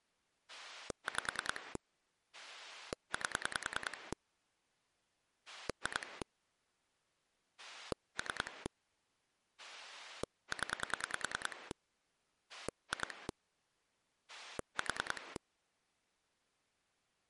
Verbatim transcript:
(no speech)